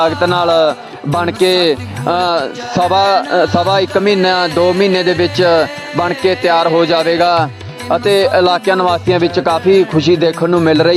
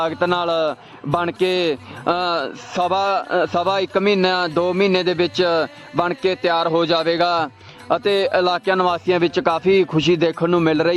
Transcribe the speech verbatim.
ਤਾਕਤ ਨਾਲ ਬਣ ਕੇ ਸਵਾ ਸਵਾ ਇੱਕ ਮਹੀਨਾ ਦੋ ਮਹੀਨੇ ਦੇ ਵਿੱਚ ਬਣ ਕੇ ਤਿਆਰ ਹੋ ਜਾਵੇਗਾ ਅਤੇ ਇਲਾਕਿਆਂ ਨਿਵਾਸੀਆਂ ਵਿੱਚ ਕਾਫੀ ਖੁਸ਼ੀ ਦੇਖਣ ਨੂੰ ਮਿਲ ਰਹੀ